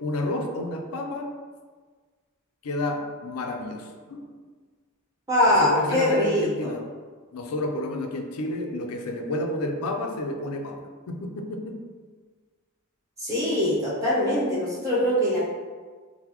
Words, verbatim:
un arroz o unas papas, queda maravilloso. ¡Ah, qué rico! Nosotros, por lo menos aquí en Chile, lo que se le pueda poner papa, se le pone papa. Sí, totalmente. Nosotros creo que la